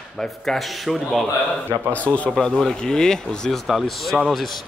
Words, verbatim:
Vai ficar show de bola. Já passou o soprador aqui. O Zizo tá ali só nos